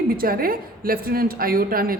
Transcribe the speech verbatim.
बेचारे lieutenant iota ने